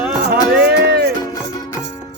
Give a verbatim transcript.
আরে